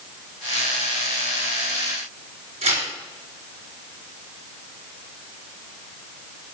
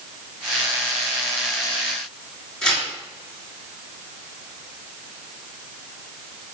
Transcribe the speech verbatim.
(no speech)